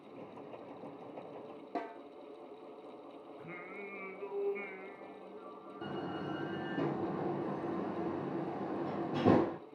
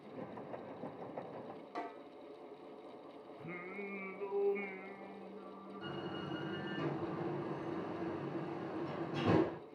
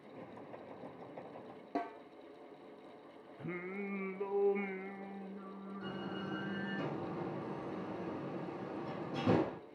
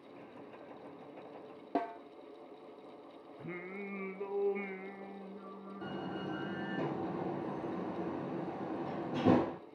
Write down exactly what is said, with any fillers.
(no speech)